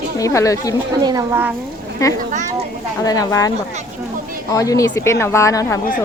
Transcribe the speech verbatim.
นี่พะเลยกินนี่น้ำหวานฮะอะไรน้ำหวานบอกอ๋ออยู่นี่สิเป็นน้ำหวานเนาะท่านผู้ชม